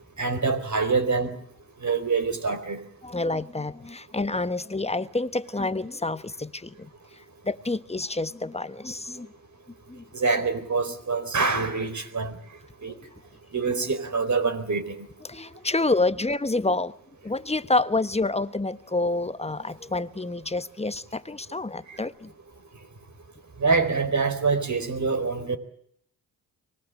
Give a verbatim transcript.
end up higher than where, where you started. I like that. And honestly, I think the climb itself is the dream. The peak is just the bonus. Exactly, because once you reach one peak, you will see another one waiting. True, uh, dreams evolve. What you thought was your ultimate goal uh, at twenty may just be a stepping stone at thirty. Right, and that's why chasing your own dream